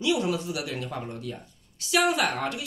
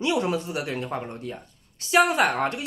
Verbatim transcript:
你有什么资格跟人家画个楼梯啊？相反啊，这个